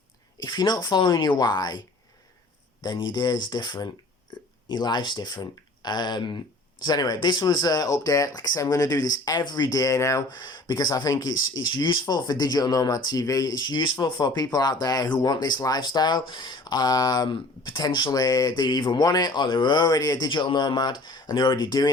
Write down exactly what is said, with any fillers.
If you're not following your why, then your day's different, your life's different. Um, so anyway, this was an update. Like I said, I'm going to do this every day now because I think it's it's useful for Digital Nomad T V. It's useful for people out there who want this lifestyle. Um, potentially they even want it, or they're already a digital nomad and they're already doing